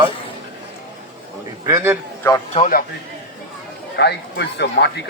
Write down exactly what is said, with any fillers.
ব্রেনের চর্চা হলে আপনি কায়িক পরিশ্রম মাটি